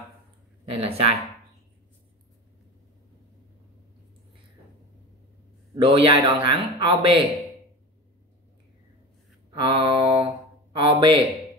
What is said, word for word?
Đây là sai. Độ dài đoạn thẳng o bê o, OB